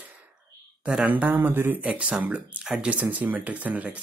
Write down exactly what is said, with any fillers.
രണ്ടാമതൊരു example, adjacency മെട്രിക്സിൻ്റെ ഒരു example